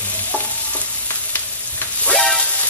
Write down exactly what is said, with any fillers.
(no speech)